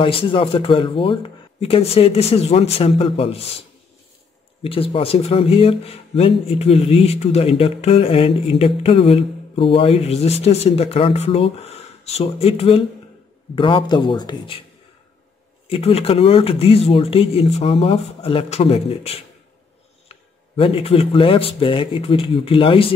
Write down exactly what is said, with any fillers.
devices of the twelve volt, we can say this is one sample pulse which is passing from here. When it will reach to the inductor, and inductor will provide resistance in the current flow, so it will drop the voltage. It will convert these voltage in form of electromagnet. When it will collapse back, it will utilize